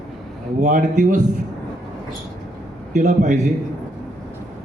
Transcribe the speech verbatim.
वाढदिवस केला पाहिजे